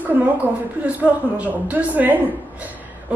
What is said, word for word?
Comment, quand on fait plus de sport pendant genre deux semaines,